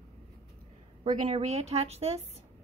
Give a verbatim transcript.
We're going to reattach this